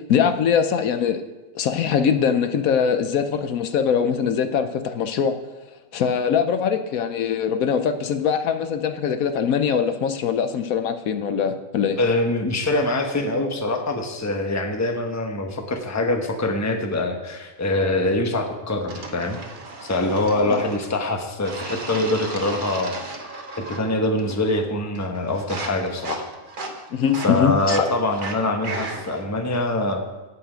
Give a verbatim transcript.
دي عقلية صح يعني صحيحة جدا انك انت ازاي تفكر في المستقبل او مثلا ازاي تعرف تفتح مشروع. فلا برافو عليك يعني ربنا يوفقك. بس انت بقى حابب مثلا تعمل حاجة زي كده في المانيا ولا في مصر ولا اصلا مش فارق معاك فين ولا ولا ايه؟ آه، مش فارقة معايا فين قوي بصراحة، بس آه، يعني دايما أنا لما بفكر في حاجة بفكر إن هي تبقى آه، ينفع تتكرر، فاهم؟ فاللي هو الواحد يفتحها في في حتة ويقدر يكررها في حتة تانية، ده بالنسبة لي يكون آه، أفضل حاجة بصراحة. مهم، مهم. فطبعا إن أنا أعملها في ألمانيا